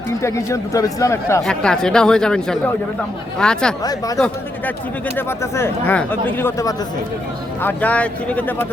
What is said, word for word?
তিনটা কিনছিলাম, দুটো বেচলাম, একটা একটা আছে, এটা হয়ে যাবে ইনশাআল্লাহ। আচ্ছা ভাই বাজার থেকে যা চিপে কিনতে পারতেছে হ্যাঁ বিক্রি করতে পারতেছে, আর যা চিপে কিনতে পারতেছে